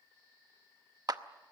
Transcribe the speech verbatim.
(no speech)